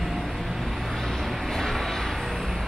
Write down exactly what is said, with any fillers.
(no speech)